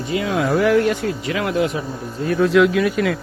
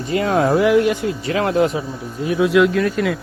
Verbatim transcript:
જ્યાં હવે આવી ગયા છે જીરામાં દવા છાંટવા માટે. જે રોજ ઉગ્યું નથી ને